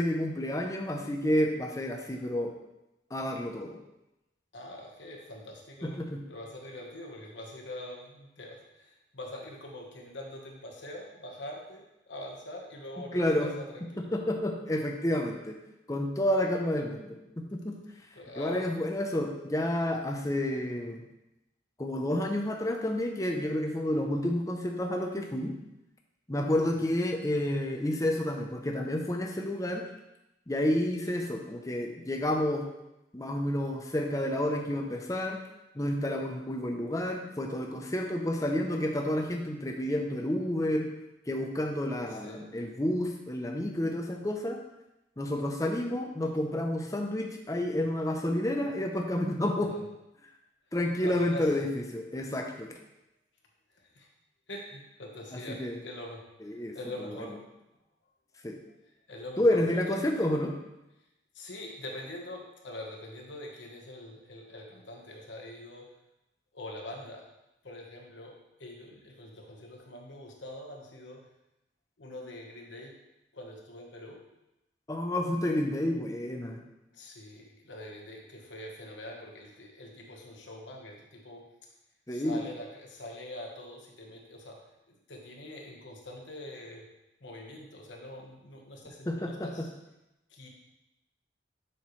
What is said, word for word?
mi cumpleaños, así que va a ser así, pero a darlo todo. Ah, qué fantástico. Pero va a ser divertido porque vas a ir a, te- vas a ir como quien dándote un paseo, bajarte, avanzar y luego volver a tu Claro, casa tranquilo. efectivamente, con toda la calma del mundo. Igual es Ah, bueno eso, ya hace como dos años atrás también, que yo creo que fue uno de los últimos conciertos a los que fui. Me acuerdo que eh, hice eso también, porque también fue en ese lugar y ahí hice eso, como que llegamos más o menos cerca de la hora en que iba a empezar, nos instalamos en un muy buen lugar, fue todo el concierto y pues saliendo que está toda la gente entre pidiendo el Uber, que buscando la, sí. el bus, en la micro y todas esas cosas. Nosotros salimos, nos compramos un sándwich ahí en una gasolinera y después caminamos Mm. A tu tranquilamente al casa. edificio. Exacto. Así Fantasía, que es que lo, sí, es lo súper bueno. mejor. Sí. Es lo ¿Tú eres mejor de ir a porque conciertos o no? sí, dependiendo, a ver, dependiendo de quién es el, el- el cantante, o sea, he ido, o la banda, por ejemplo, he ido- el- los conciertos que más me han gustado han sido uno de Green Day cuando estuve en Perú. Oh, fuiste a Green Day, buena. Sí, la de Green Day, que fue fenomenal porque el, ti- el tipo es un showman, el tipo sale a, Sí. la- sale a todos y te mete, o sea, te tiene en constante movimiento, o sea, no, no, no estás, no estás